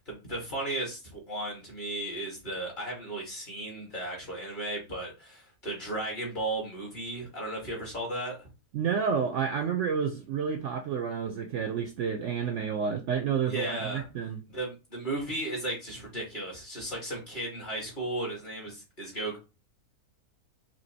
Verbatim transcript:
The the funniest one to me is the I haven't really seen the actual anime, but the Dragon Ball movie. I don't know if you ever saw that. No, I, I remember it was really popular when I was a kid, at least the anime was, but I didn't know there was a live Yeah. action. The the movie is like just ridiculous. It's just like some kid in high school and his name is is Goku